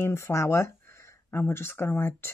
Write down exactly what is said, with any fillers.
flour, and we're just going to add